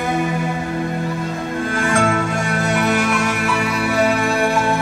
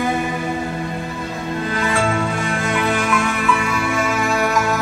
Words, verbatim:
(no speech)